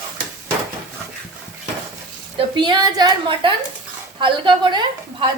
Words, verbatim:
তো পেঁয়াজ আর মাটন হালকা করে ভাজ